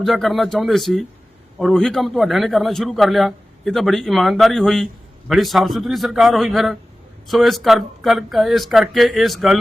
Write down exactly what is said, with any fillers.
ਕਬਜ਼ਾ ਕਰਨਾ ਚਾਹੁੰਦੇ ਸੀ ਔਰ ਉਹੀ ਕੰਮ ਤੁਹਾਡਿਆਂ ਨੇ ਕਰਨਾ ਸ਼ੁਰੂ ਕਰ ਲਿਆ। ਇਹ ਤਾਂ ਬੜੀ ਇਮਾਨਦਾਰੀ ਹੋਈ, ਬੜੀ ਸਾਫ਼ ਸੁਥਰੀ ਸਰਕਾਰ ਹੋਈ ਫਿਰ। ਸੋ ਇਸ ਕਰ ਇਸ ਕਰਕੇ ਇਸ ਗੱਲ